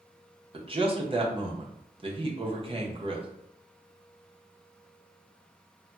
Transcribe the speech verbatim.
But just at that moment, the heat overcame Grit.